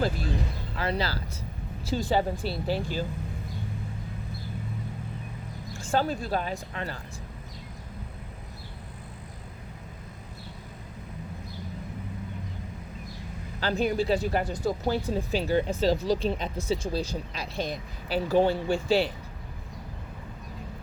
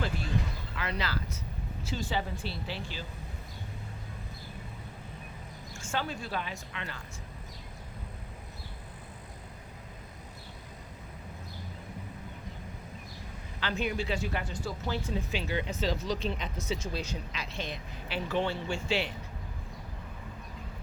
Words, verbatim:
of you are not. two seventeen, thank you. Some of you guys are not. I'm hearing because you guys are still pointing the finger instead of looking at the situation at hand and going within.